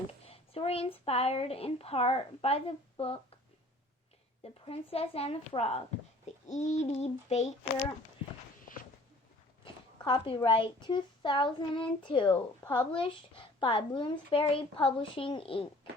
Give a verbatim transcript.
Story inspired in part by the book The Princess and the Frog. The E D Baker. Copyright two thousand two. Published by Bloomsbury Publishing, Incorporated